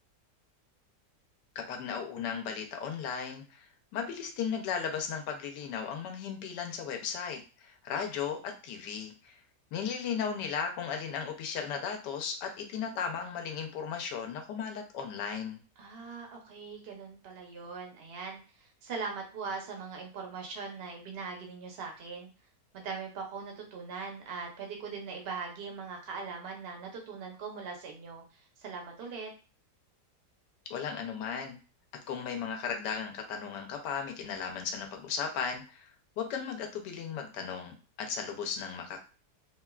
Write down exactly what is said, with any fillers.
Kapag nauuna ang balita online, mabilis ding naglalabas ng paglilinaw ang manghimpilan sa website, radyo at T V. Nililinaw nila kung alin ang opisyal na datos at itinatama ang maling impormasyon na kumalat online. Ah, okay, gano'n pala 'yun. Ayan, salamat po, ha, sa mga impormasyon na ibinahagi ninyo sa akin. Madami pa akong natutunan at puwede ko din naibahagi ang mga kaalaman na natutunan ko mula sa inyo. Salamat ulit. Walang anuman. At kung may mga karagdagang katanungan ka pa may kinalaman sa napag-usapan, huwag kang mag-atubiling magtanong at sa lubos ng maka